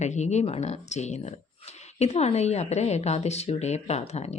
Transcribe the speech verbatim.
കഴിയുകയുമാണ് ചെയ്യുന്നത്. ഇതാണ് ഈ അപര ഏകാദശിയുടെ പ്രാധാന്യം.